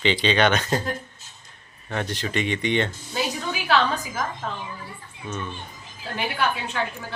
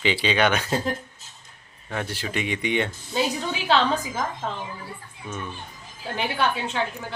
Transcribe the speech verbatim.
ਪੇਕੇ ਘਰ ਅੱਜ ਛੁੱਟੀ ਕੀਤੀ ਆ। ਨਹੀਂ ਜ਼ਰੂਰੀ ਕੰਮ ਸੀਗਾ ਤਾਂ ਹੂੰ ਨਹੀਂ ਤੇ ਕਾਕੇ ਨੂੰ ਛੱਡ ਕੇ ਮੈਂ